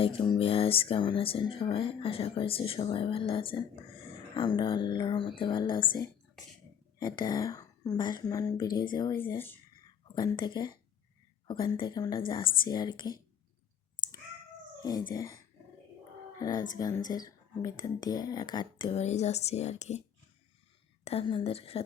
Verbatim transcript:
আসসালামাইকুম ভিউয়ার্স, কেমন আছেন সবাই? আশা করছি সবাই ভালো আছেন। আমরা আল্লাহর রহমতে ভালো আছি। এটা ভাসমান ব্রিজ, ওই যে ওখান থেকে ওখান থেকে আমরা যাচ্ছি আর কি। এই যে রাজগঞ্জের ভিতর দিয়ে এক আত্মীয় বাড়ি যাচ্ছি আর কি। তা আপনাদের সাথে